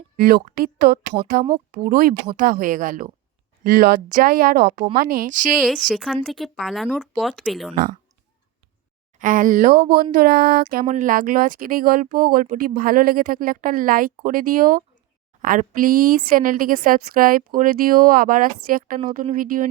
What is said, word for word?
লোকটির তো থোঁতা মুখ পুরোই ভোঁতা হয়ে গেল। লজ্জায় আর অপমানে সে সেখান থেকে পালানোর পথ পেল না। হ্যালো বন্ধুরা, কেমন লাগলো আজকের এই গল্প? গল্পটি ভালো লেগে থাকলে একটা লাইক করে দিও, আর প্লিজ চ্যানেলটিকে সাবস্ক্রাইব করে দিও। আবার আসছে একটা নতুন ভিডিও।